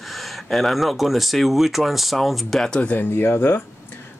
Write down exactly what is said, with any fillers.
and I'm not going to say which one sounds better than the other.